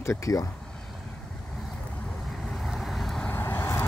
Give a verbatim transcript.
Aqui, ó.